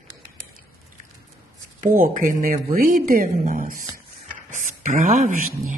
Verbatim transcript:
поки не вийде в нас справжнє